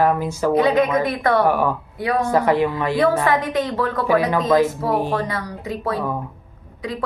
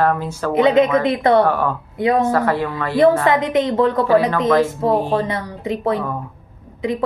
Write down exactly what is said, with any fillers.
namin sa Walmart. Ilagay ko dito. Oo. Yung, saka yung, yung study table ko po, nag-T S po ko ng three point